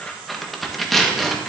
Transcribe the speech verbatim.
(no speech)